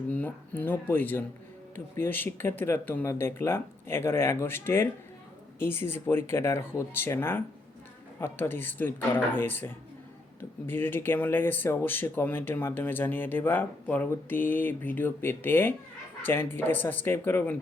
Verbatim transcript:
নব্বই জন। তো প্রিয় শিক্ষার্থীরা, তোমরা দেখলাম এগারোই আগস্টের এইচএসসি পরীক্ষাটা আর হচ্ছে না, অর্থাৎ স্থগিত করা হয়েছে। তো ভিডিওটি কেমন লেগেছে অবশ্যই কমেন্টের মাধ্যমে জানিয়ে দেবা। পরবর্তী ভিডিও পেতে চ্যানেলটিকে সাবস্ক্রাইব করো এবং